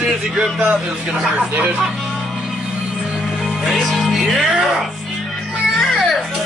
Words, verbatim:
As soon as he gripped up, it was gonna hurt, dude. Ready? Yeah!